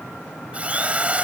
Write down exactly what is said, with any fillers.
(no speech)